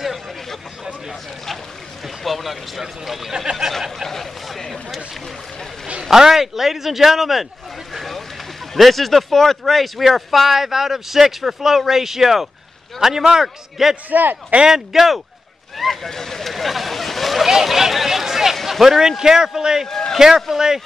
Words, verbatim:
Well, we're not going to start until probably. All right, ladies and gentlemen, this is the fourth race. We are five out of six for float ratio. On your marks, get set, and go. Put her in carefully, carefully.